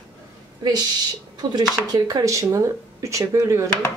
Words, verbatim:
ve pudra şekeri karışımını üçe bölüyorum.